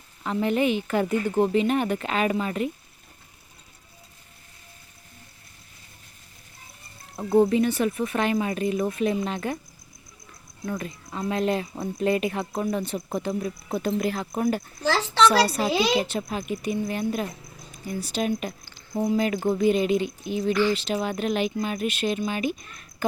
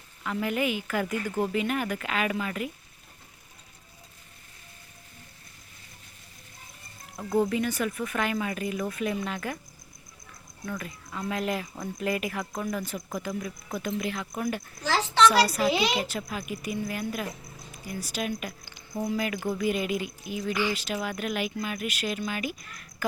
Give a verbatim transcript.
ಆಮೇಲೆ ಈ ಕರ್ದಿದ್ದ ಗೋಬಿನ ಅದಕ್ಕೆ ಆ್ಯಡ್ ಮಾಡಿರಿ. ಗೋಬಿನೂ ಸ್ವಲ್ಪ ಫ್ರೈ ಮಾಡಿರಿ ಲೋ ಫ್ಲೇಮ್ನಾಗ ನೋಡಿರಿ. ಆಮೇಲೆ ಒಂದು ಪ್ಲೇಟಿಗೆ ಹಾಕ್ಕೊಂಡು ಒಂದು ಸ್ವಲ್ಪ ಕೊತ್ತಂಬರಿ ಕೊತ್ತಂಬರಿ ಹಾಕ್ಕೊಂಡು ಸಾಸ್ ಹಾಕಿ ಕೆಚಪ್ ಹಾಕಿ ತಿನ್ವಿ ಅಂದ್ರೆ instant home made gobi ready ರೀ. ಈ ವಿಡಿಯೋ ಇಷ್ಟವಾದರೆ ಲೈಕ್ ಮಾಡಿರಿ, ಶೇರ್ ಮಾಡಿ.